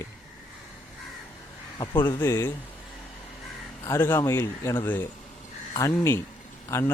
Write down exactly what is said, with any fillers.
அப்பொழுது அருகாமையில் எனது அண்ணி அண்ணன்